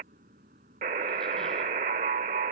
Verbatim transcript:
(no speech)